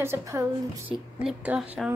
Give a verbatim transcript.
There's a police lip gloss on.